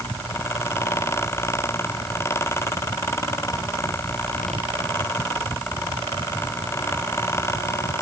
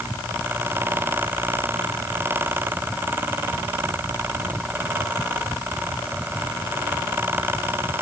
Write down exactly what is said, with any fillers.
(no speech)